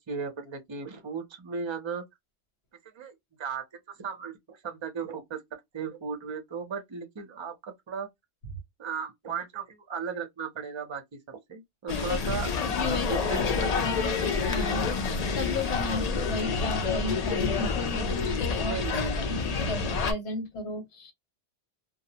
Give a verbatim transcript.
अच्छी है मतलब कि फूड्स में ज़्यादा बेसिकली जाते तो सब सब जगह फ़ोकस करते हैं फूड में तो बट लेकिन आपका थोड़ा अ, पॉइंट ऑफ व्यू अलग रखना पड़ेगा बाकी सबसे। तो थोड़ा-सा अ, सबकी वही रहता है कि हाँ, सब लोग बनाएँगे तो वही आप वही खाइए, तो ये चीज़ को और प्रेज़ेंट करो